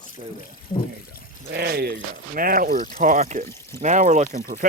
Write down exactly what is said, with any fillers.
Stay there. There you go. There you go. Now we're talking. Now we're looking professional.